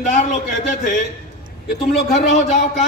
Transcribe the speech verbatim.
लोग कहते थे कि तुम लोग घर रहो, जाओ।